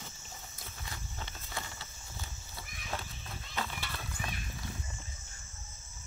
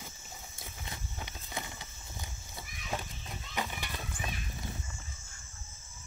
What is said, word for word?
(no speech)